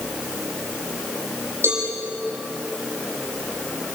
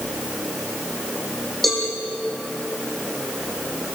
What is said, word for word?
(no speech)